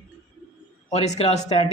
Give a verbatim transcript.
और इसके अलावा स्टैटिक